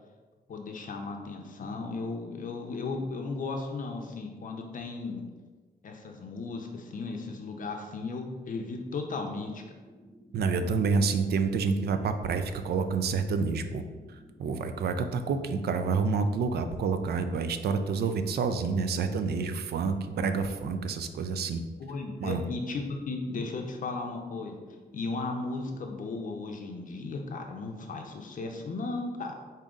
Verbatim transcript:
poder chamar atenção. Eu, eu, eu, eu não gosto não, assim, quando tem essas músicas, assim, esses lugares assim, eu evito totalmente, cara. Não, eu também, assim, tem muita gente que vai pra praia e fica colocando sertanejo, pô. Pô, vai que vai cantar coquinho, o cara vai arrumar outro lugar pra colocar e vai estourar teus ouvidos sozinho, né? Sertanejo, funk, brega funk, essas coisas assim. Pois é, Mano, e tipo assim, deixa eu te falar uma coisa. E uma música boa hoje em dia, cara, não faz sucesso não, cara.